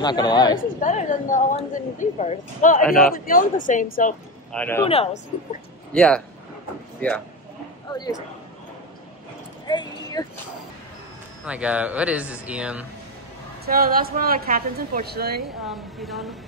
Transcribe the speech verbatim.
I'm not gonna lie. This is better than the ones in Leapers. Well, I know. They all look the same, so I know. Who knows? Yeah. Yeah. Oh, yes. Hey. Oh my god, what is this, Ian? So that's one of the captains, unfortunately. Um, you don't